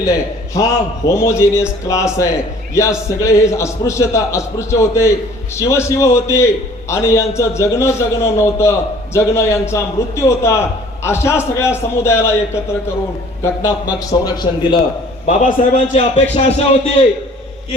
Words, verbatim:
हा homogeneous class आहे. या सगळे हे अस्पृश्यता अस्पृश्य होते, शिवशिव होते आणि यांचं जगणं जगणं नव्हतं, जगणं यांचा मृत्यू होता. अशा सगळ्या समुदायाला एकत्र करून घटनात्मक संरक्षण दिलं. बाबासाहेबांची अपेक्षा अशा होती